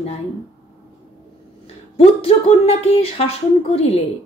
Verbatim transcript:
নাই। পুত্র কন্যাকে শাসন করিলে